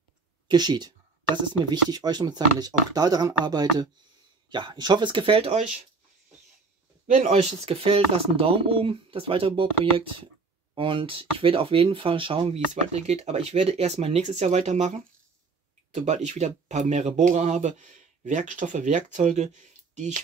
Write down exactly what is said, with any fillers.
geschieht. Das ist mir wichtig, euch noch zu sagen, dass ich auch da daran arbeite. Ja, ich hoffe, es gefällt euch. Wenn euch es gefällt, lasst einen Daumen oben, das weitere Bauprojekt. Und ich werde auf jeden Fall schauen, wie es weitergeht. Aber ich werde erstmal nächstes Jahr weitermachen. Sobald ich wieder ein paar mehrere Bohrer habe, Werkstoffe, Werkzeuge, die ich